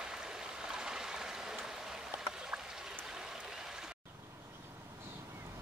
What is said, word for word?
(no speech)